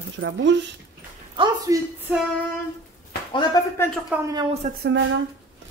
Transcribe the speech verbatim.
Je la bouge. Ensuite, on n'a pas fait de peinture par numéro cette semaine.